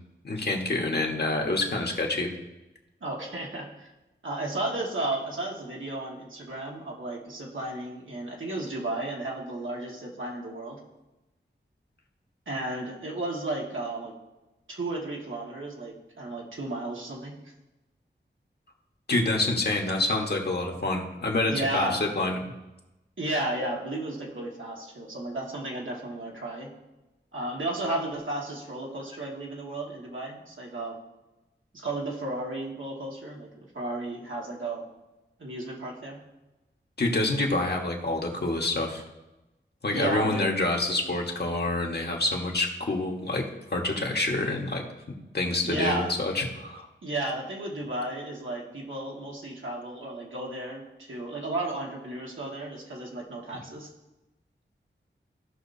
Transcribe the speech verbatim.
in Cancun, and uh, it was kind of sketchy. Okay. Uh, I saw this. Uh, I saw this video on Instagram of like zip lining in. I think it was Dubai, and they have like the largest zip line in the world. And it was like uh, like two or three kilometers, like I don't know, like two miles or something. Dude, that's insane. That sounds like a lot of fun. I bet it's a fast Yeah, zip line. yeah, yeah. I believe it was like really fast too. So I'm like, that's something I definitely want to try. Um, they also have like, the fastest roller coaster I believe in the world in Dubai. It's like uh, it's called like the Ferrari roller coaster. Like the Ferrari has like a amusement park there. Dude, doesn't Dubai have like all the coolest stuff? Like Yeah, everyone there drives a sports car and they have so much cool like architecture and like things to do and yeah. such. Yeah, the thing with Dubai is like people mostly travel or like go there to like a lot of entrepreneurs go there just because there's like no taxes.